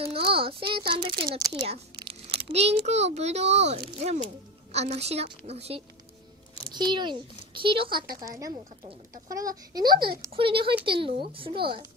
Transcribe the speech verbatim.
のせんさんびゃくえんのピアス、リンゴ、ブドウ、レモン、あ、梨だ、梨。黄色い、黄色かったからレモンかと思った。これは、え、なんでこれに入ってんの？すごい。